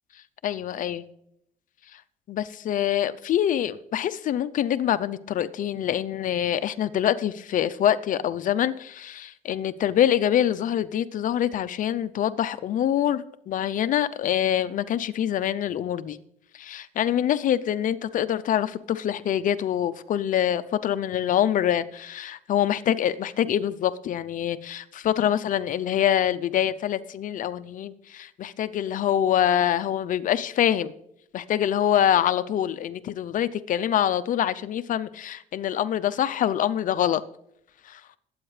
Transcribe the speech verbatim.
أيوه، أيوه. بس في باحس ممكن نجمع بين الطريقتين، لإن إحنا دلوقتي في في وقت أو زمن إن التربية الإيجابية اللي ظهرت دي ظهرت عشان توضّح أمور معيّنة آآ ما كانش في زمان الأمور دي. يعني من ناحية إن أنت تقدر تعرف الطفل احتياجاته في كل فترة من العمر هو محتاج أ محتاج إيه بالضبط، يعني في فترة مثلًا اللي هي البداية ثلاث سنين الأولانيين محتاج اللي هو هو ما بيبقاش فاهم، محتاج اللي هو على طول إن أنتِ تفضلي تتكلمي على طول عشان يفهم إن الأمر ده صح والأمر ده غلط.